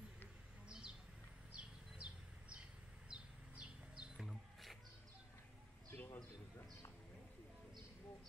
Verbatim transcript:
들어가도 되는데? 뭐